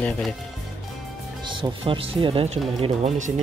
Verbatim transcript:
Ya guys. So far sih ada cuma ini doang di sini.